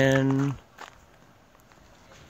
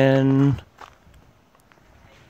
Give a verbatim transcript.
and